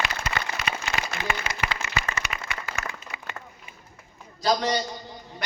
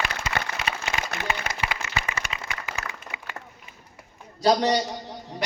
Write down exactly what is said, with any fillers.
जब मैं